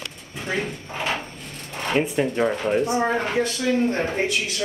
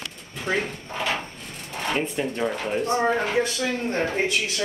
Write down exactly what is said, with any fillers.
Three. Instant door close. Alright, I'm guessing that H E